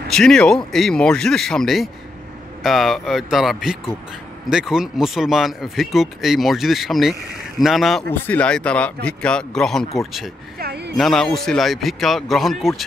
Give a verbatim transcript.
চীনেও এই মসজিদের সামনে তারা ভিক্ষুক। দেখুন, মুসলমান ভিক্ষুক এই মসজিদের সামনে নানা উসিলায় তারা ভিক্ষা গ্রহণ করছে, নানা উসিলায় ভিক্ষা গ্রহণ করছে।